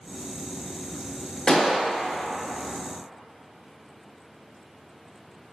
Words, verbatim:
(no speech)